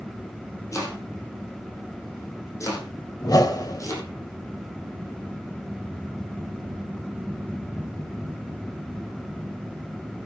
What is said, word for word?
(no speech)